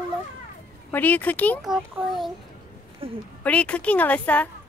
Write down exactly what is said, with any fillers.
What are you cooking? Popcorn. What are you cooking, Alyssa?